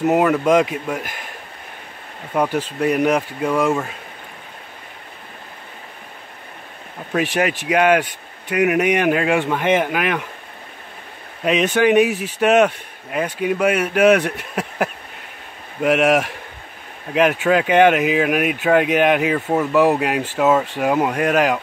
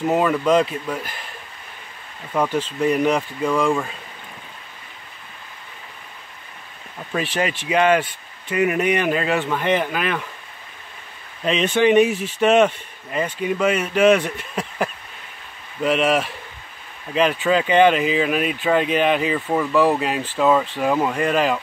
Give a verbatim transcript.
more in the bucket, but I thought this would be enough to go over. I appreciate you guys tuning in. There goes my hat now. Hey, this ain't easy stuff. Ask anybody that does it. But uh, I got to trek out of here, and I need to try to get out of here before the bowl game starts, so I'm going to head out.